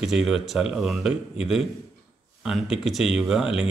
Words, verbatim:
tick ചെയ്ത് വെച്ചാൽ അതുകൊണ്ട് ഇത് അൺടിക്ക് ചെയ്യുക അല്ലെങ്കിൽ